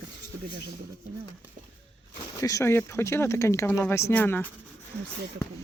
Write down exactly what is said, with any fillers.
Тобі навіть буде, поняла? Ти що, я б хотіла такенька, вона весняна.